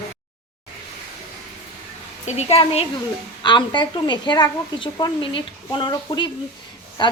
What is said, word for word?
এদিকে আমি আমটা একটু মেখে রাখবো কিছুক্ষণ, মিনিট পনেরো কুড়ি